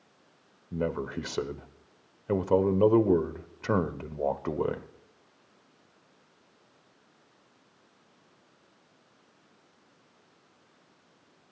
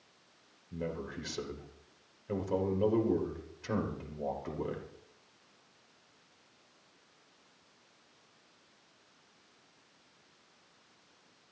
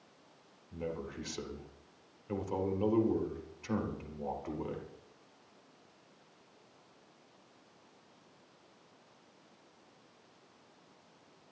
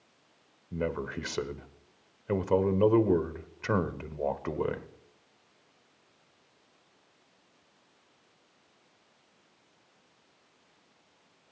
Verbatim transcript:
Never, he said, and without another word turned and walked away.